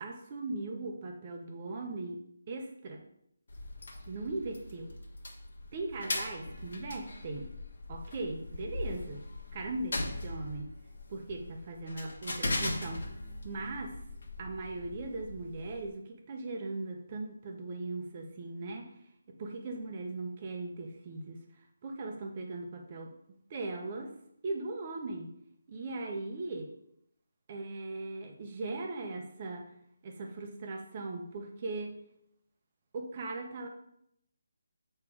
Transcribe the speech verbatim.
assumiu o papel do homem extra. Não inverteu. Tem casais que invertem. Ok, beleza. O cara não deixa de ser homem porque ele tá fazendo a outra função. Mas a maioria das mulheres, o que que tá gerando tanta doença assim, né? Por que que as mulheres não querem ter filhos? Porque elas estão pegando o papel delas e do homem. E aí é, gera essa, essa frustração, porque o cara tá